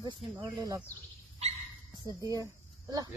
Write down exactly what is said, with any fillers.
This him early like severe.